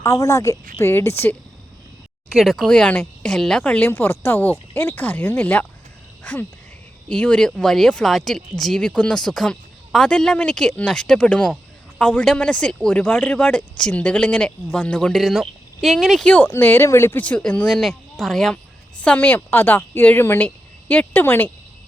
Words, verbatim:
അവളാകെ പേടിച്ച് കിടക്കുകയാണ്. എല്ലാ കള്ളിയും പുറത്താവോ എനിക്കറിയുന്നില്ല. ഈ ഒരു വലിയ ഫ്ലാറ്റിൽ ജീവിക്കുന്ന സുഖം അതെല്ലാം എനിക്ക് നഷ്ടപ്പെടുമോ? അവളുടെ മനസ്സിൽ ഒരുപാട് ഒരുപാട് ചിന്തകളിങ്ങനെ വന്നുകൊണ്ടിരുന്നു. എങ്ങനെയൊക്കെയോ നേരം വെളുപ്പിച്ചു എന്ന് തന്നെ പറയാം. സമയം അതാ ഏഴ് മണി എട്ട് മണി